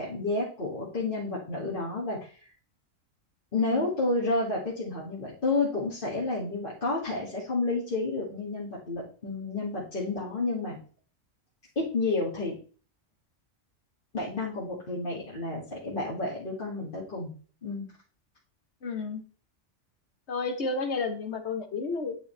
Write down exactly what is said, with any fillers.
cảm giác của cái nhân vật nữ đó, và nếu tôi rơi vào cái trường hợp như vậy tôi cũng sẽ làm như vậy. Có thể sẽ không lý trí được như nhân vật nhân vật chính đó, nhưng mà ít nhiều thì bản năng của một người mẹ là sẽ bảo vệ đứa con mình tới cùng. ừ. Ừ. Tôi chưa có gia đình nhưng mà tôi nghĩ